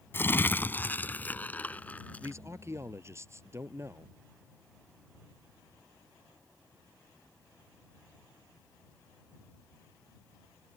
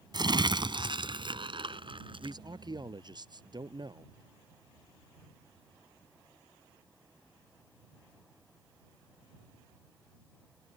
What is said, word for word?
These archaeologists don't know.